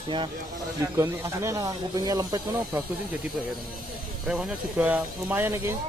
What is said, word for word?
Ya, juga aslinya nah, kupingnya lempet, no, bagus ini jadi baik. Rewahnya juga lumayan nih.